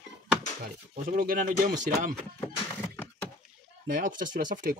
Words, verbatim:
kale osobola okugenda n'ojjayo musiraamu naye akusasula safuta